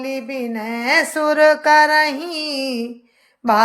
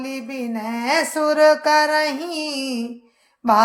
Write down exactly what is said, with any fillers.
बिन सुर करहीं